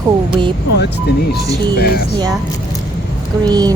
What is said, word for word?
Cool whip. Oh, that's Denise. She's cheese, fast. Yeah. Green.